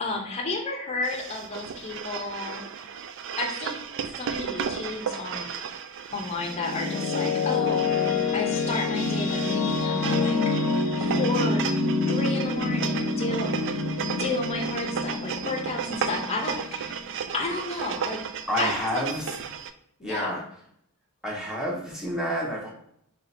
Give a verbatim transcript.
Um, have you ever heard of those people? I've seen so many YouTubes on online that are just like, oh, I start my day by reading them at like four, three in the morning, do do my hard stuff, like workouts and stuff. I don't, I don't know. Like I have, yeah, I have seen that. And I've